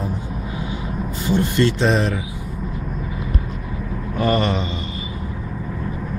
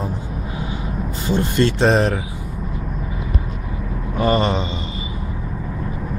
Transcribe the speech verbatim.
Forfeiter. Oh.